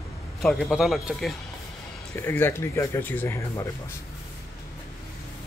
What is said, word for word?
ताकि पता लग सके कि एग्जैक्टली क्या क्या चीज़ें हैं हमारे पास।